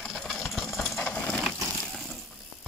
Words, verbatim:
(no speech)